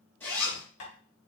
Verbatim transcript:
(no speech)